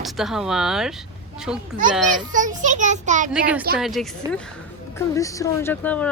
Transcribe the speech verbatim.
Daha var. Çok güzel. Anne, sana bir şey göstereceğim. Ne göstereceksin? Bakın bir sürü oyuncaklar var